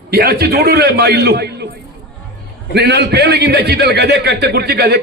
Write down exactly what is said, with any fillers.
వచ్చి చూడు మా ఇల్లు నేను పేలిగింద చీతలు గదే కట్ట కుర్చి గదే